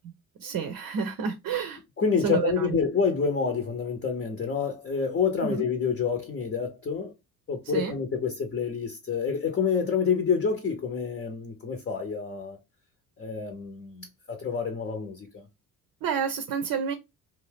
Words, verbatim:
Sì, Quindi sono cioè fammi veramente vedere, tu hai due modi fondamentalmente, no, ehm, o tramite i Mh-mh. videogiochi mi hai detto, oppure Sì. tramite queste playlist. E e come tramite i videogiochi come mhmm, come fai a ehm, a trovare nuova musica? Beh, sostanzialme